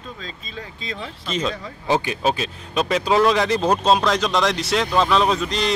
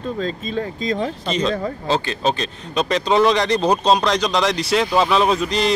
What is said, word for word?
কি হয় কি হয় ওকে ওকে তো পেট্ৰলৰ গাড়ী বহুত কম প্ৰাইজত দাদাই দিছে তো আপোনালোকে যদি